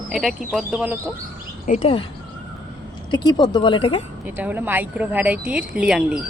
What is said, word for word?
এটা কি পদ্ম বলো তো? এটা এটা কি পদ্ম বলে এটাকে? এটা হলো মাইক্রো ভ্যারাইটির লিয়াংলি।